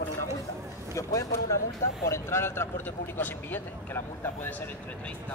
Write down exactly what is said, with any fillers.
Una multa. Y os pueden poner una multa por entrar al transporte público sin billete, que la multa puede ser entre treinta